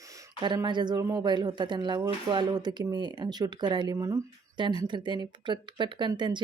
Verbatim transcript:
कारण माझ्याजवळ मोबाईल होता, त्यांना ओळखू आलं होतं की मी शूट करायली म्हणून. त्यानंतर त्यांनी पट पटकन त्यांची